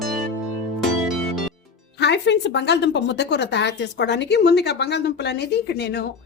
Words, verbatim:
hi friends, బంగాళదుంప ముద్దకూర తయారు చేసుకోవడానికి ముందుగా బంగాళదుంపలు అనేది ఇక్కడ నేను